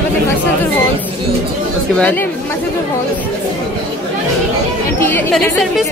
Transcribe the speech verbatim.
उसके बाद